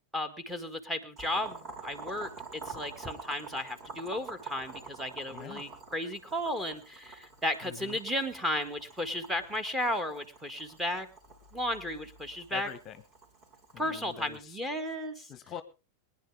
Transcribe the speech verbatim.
Uh, because of the type of job I work, it's like sometimes I have to do overtime because I get a Yeah. really crazy call, and that cuts into Mhm. gym time, which pushes back my shower, which pushes back laundry, which pushes back Everything. personal Mhm, time. there's Yes! there's clo